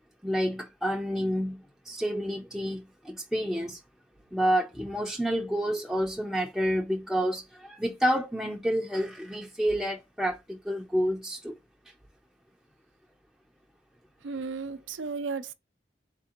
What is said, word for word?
like earning, stability, experience. But emotional goals also matter because without mental health, we fail at practical goals too. Hmm, so you're